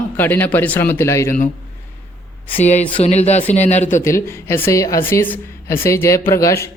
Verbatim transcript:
കഠിന പരിശ്രമത്തിലായിരുന്നു. C I സുനിൽദാസിന്റെ നേതൃത്വത്തിൽ S I Azeez, S I Jayaprakash,